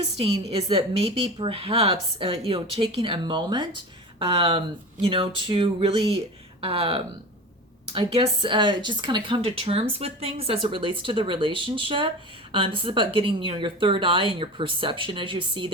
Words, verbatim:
interesting is that maybe perhaps, uh, you know, taking a moment, um, you know, to really, um, I guess, uh, just kind of come to terms with things as it relates to the relationship. Um, this is about getting, you know, your third eye and your perception as you see